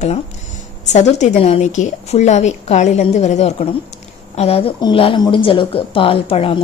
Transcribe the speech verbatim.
சதுர்த்தி தினம் அன்னைக்கு ஃபுல்லாகவே காலையிலேருந்து விரதம் இருக்கணும். அதாவது உங்களால் முடிஞ்ச அளவுக்கு பால் பழம்